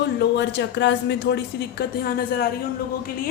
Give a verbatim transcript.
Lower chakras में थोड़ी सी दिक्कत यहाँ नज़र आ रही है उन लोगों के लिए।